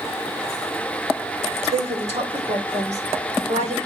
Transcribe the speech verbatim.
Clear for the top football players. Riding